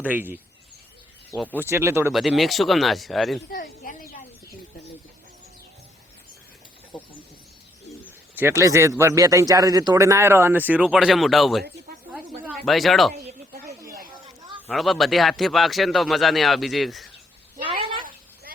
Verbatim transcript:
થઈ ગઈ ઓ પૂછ એટલે થોડી બધી મિક્સ શું કેમ ના છે અરે જેટલી છે પર બે ત્રણ ચાર રીતે તોડીને આવ્યો અને શીરું પડશે મોઢા ઉપર ભાઈ ચડો હળો બધી હાથથી પાકશે ને તો મજા નહીં આવે બીજી